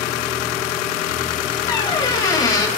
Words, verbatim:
(no speech)